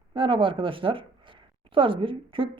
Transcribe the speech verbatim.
Merhaba arkadaşlar. Bu tarz bir kök